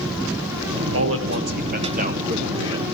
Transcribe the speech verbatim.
all at once he bent down quickly.